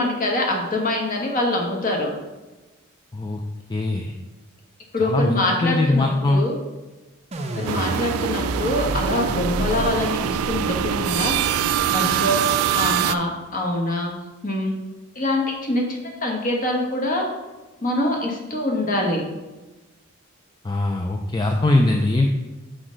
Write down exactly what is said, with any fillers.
మనకదే అర్థమైందని వాళ్ళు నమ్ముతారు. ఓకే. ఇప్పుడు చాలా ఒకరు బావుందండి ఇది మాత్రం. మాట్లాడుతున్నప్పుడు, ఒకరు మాట్లాడుతున్నప్పుడు అలా బొమ్మలా వాళ్ళని చూసుకొని చెప్పకుండా మనసులో ఆహా! అవునా? హ్మ్. ఇలాంటి చిన్న చిన్న సంకేతాలు కూడా మనం ఇస్తూ ఉండాలి. ఆ! ఓకే. అర్థమైందండి.